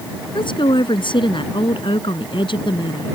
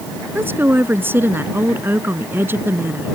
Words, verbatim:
Let's go over and sit in that old oak on the edge of the meadow.